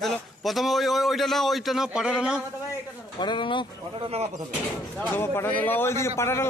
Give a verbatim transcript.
চলো প্রথমে ওই ওইটা নাও ওইটা নাও পাটাটা নাও পাটাটা নাও পাটাটা নাও প্রথমে প্রথমে পাটাটা নাও ওইদিকে পাটাটা